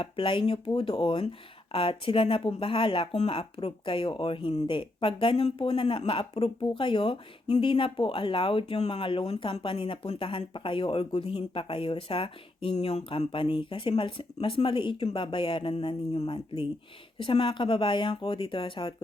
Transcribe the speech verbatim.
apply nyo po doon at sila na pong bahala kung ma-approve kayo or hindi. Pag ganun po na, na ma-approve po kayo, hindi na po allowed yung mga loan company na puntahan pa kayo or gulhin pa kayo sa inyong company. Kasi mas, mas maliit yung babayaran na ninyo monthly. So sa mga kababayan ko dito sa South Korea,